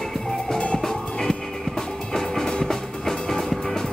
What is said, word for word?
(no speech)